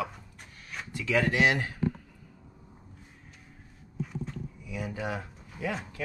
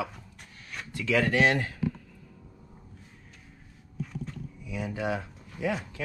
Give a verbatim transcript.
to get it in. And uh, yeah, can't